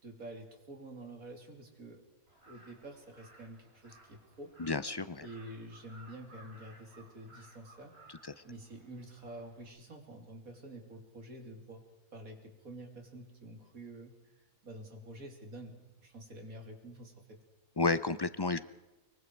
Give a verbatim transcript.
de pas aller trop loin dans la relation parce qu'au départ, ça reste quand même quelque chose qui est pro Bien sûr, ouais. et j'aime bien quand même garder cette, heu, distance-là. Tout à fait. Mais c'est ultra enrichissant, enfin, en tant que personne et pour le projet de pouvoir parler avec les premières personnes qui ont cru, heu, bah, dans un projet, c'est dingue. Franchement, c'est la meilleure récompense, en fait. Ouais, complètement et j